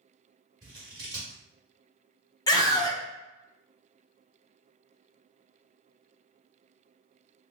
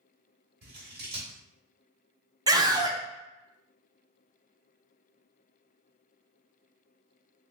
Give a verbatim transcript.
(no speech)